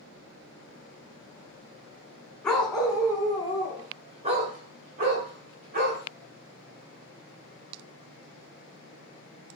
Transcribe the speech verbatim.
(no speech)